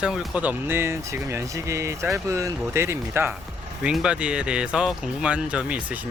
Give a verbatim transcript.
올 것 없는 지금 연식이 짧은 모델입니다. 윙바디에 대해서 궁금한 점이 있으시면